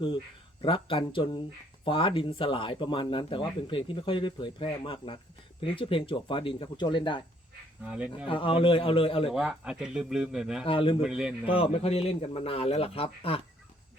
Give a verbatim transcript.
คือรักกันจนฟ้าดินสลายประมาณนั้นแต่ว่าเป็นเพลงที่ไม่ค่อยได้เผยแพร่มากนักเพลงชื่อเพลงจวบฟ้าดินครับคุณโจ้เล่นได้เล่นได้เอาเลยเอาเลยเอาเลยแต่ว่าอาจจะลืมๆหน่อยนะอ่าลืมๆเล่นก็ไม่ค่อยได้เล่นกันมานานแล้วล่ะครับอ่ะ